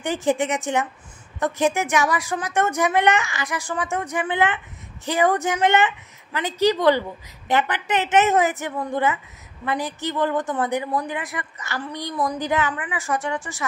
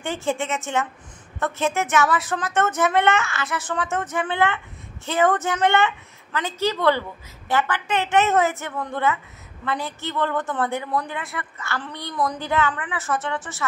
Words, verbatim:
খেতে গেছিলাম, তো খেতে যাওয়ার সময়তেও ঝামেলা, আসার সময়তেও ঝামেলা, খেয়েও ঝামেলা, মানে কি বলবো, ব্যাপারটা এটাই হয়েছে বন্ধুরা। মানে কি বলবো তোমাদের, মন্দিরা আমি মন্দিরা আমরা না সচরাচর